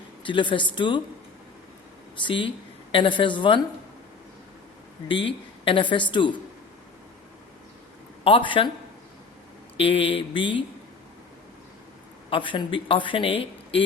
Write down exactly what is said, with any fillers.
T L F S two, C. N F S one, D. N F S two. Option A, B. Option B. Option A. A